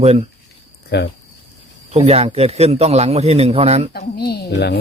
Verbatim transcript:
เพิ่นครับทุกอย่างเกิดขึ้นต้องหลังวันที่หนึ่งเท่านั้นต้องมีหลัง